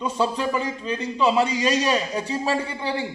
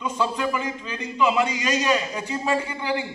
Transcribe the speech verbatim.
तो सबसे बड़ी ट्रेनिंग तो हमारी यही है, अचीवमेंट की ट्रेनिंग।